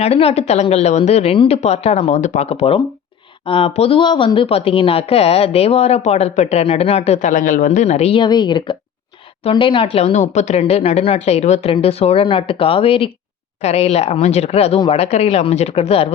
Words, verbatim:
நடுநாட்டு தலங்களில் வந்து ரெண்டு பார்ட்டாக நம்ம வந்து பார்க்க போகிறோம். பொதுவாக வந்து பார்த்திங்கனாக்க தேவார பாடல் பெற்ற நடுநாட்டு தலங்கள் வந்து நிறையாவே இருக்குது. தொண்டை நாட்டில் வந்து முப்பத்தி ரெண்டு, நடுநாட்டில் இருபத்தி ரெண்டு, சோழ நாட்டு காவேரி கரையில் அமைஞ்சிருக்கிறது, அதுவும் வடக்கரையில் அமைஞ்சிருக்கிறது அறுபத்தி